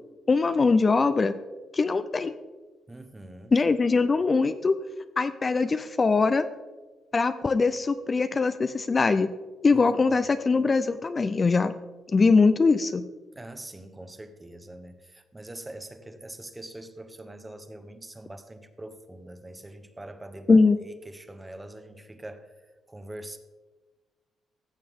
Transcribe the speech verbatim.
uma mão de obra que não tem, Uhum. né, exigindo muito, aí pega de fora para poder suprir aquelas necessidades. Igual acontece aqui no Brasil também, eu já vi muito isso. Ah, sim, com certeza, né. Mas essa essa ques essas questões profissionais, elas realmente são bastante profundas, né, e se a gente para para Sim. debater e questionar elas, a gente fica conversando